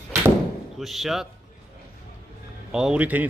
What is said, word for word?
굿샷. 어 우리 데니